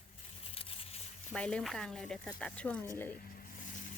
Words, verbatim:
ใบเริ่มกลางแล้วเดี๋ยวจะตัดช่วงนี้เลย